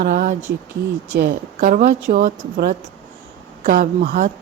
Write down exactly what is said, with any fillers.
महाराज की जय। करवा चौथ व्रत का महत्व